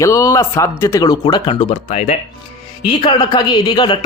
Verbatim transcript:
ಎಲ್ಲ ಸಾಧ್ಯತೆಗಳು ಕೂಡ ಕಂಡು ಬರ್ತಾ ಇದೆ. ಈ ಕಾರಣಕ್ಕಾಗಿ ಇದೀಗ ಡಾಕ್ಟರ್